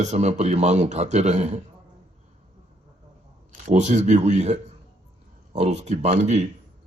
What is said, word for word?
समय पर ये मांग उठाते रहे हैं, कोशिश भी हुई है और उसकी बानगी